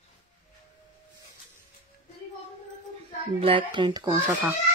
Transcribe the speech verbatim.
Black print कौन सा था?